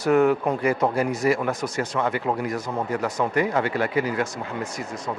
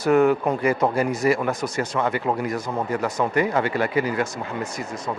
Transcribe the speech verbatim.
Ce congrès est organisé en association avec l'Organisation mondiale de la santé, avec laquelle l'Université Mohammed six